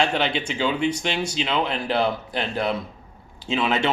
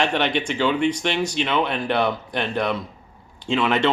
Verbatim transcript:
that I get to go to these things, you know, and, uh, and um, you know, and I don't